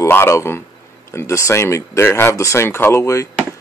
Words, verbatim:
a lot of them, and the same. They have the same colorway,